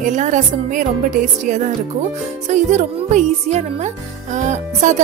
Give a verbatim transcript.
எல்லா ரசமுமே ரொம்ப டேஸ்டியாக தான் இருக்கும். ஸோ இது ரொம்ப ஈஸியாக நம்ம சாதா